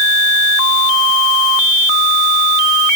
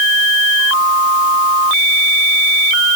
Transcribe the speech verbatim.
(no speech)